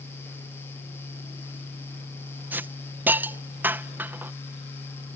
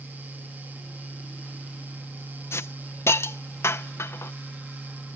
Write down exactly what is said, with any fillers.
(no speech)